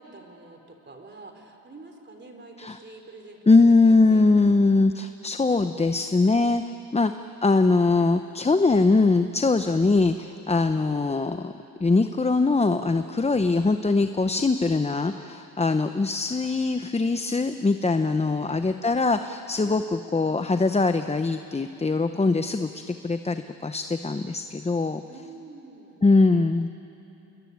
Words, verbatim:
たものとかはありますかね？毎年プレゼントうーされていて。ん、そうですね。ま、あの、去年、長女に、あの、ユニクロの、あの、黒いほんとにこうシンプルな、あの、薄いフリースみたいなのをあげたら、すごくこう肌触りがいいって言って喜んですぐ着てくれたりとかしてたんですけど。うーん。